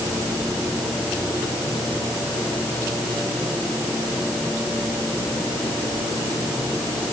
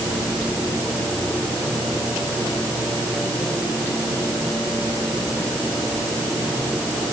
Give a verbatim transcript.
(no speech)